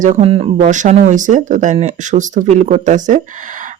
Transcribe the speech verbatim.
যখন বসানো হয়েছে তো তাই সুস্থ ফিল করতেছে।